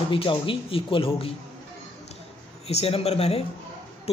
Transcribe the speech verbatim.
भी क्या होगी, इक्वल होगी। इसे नंबर मैंने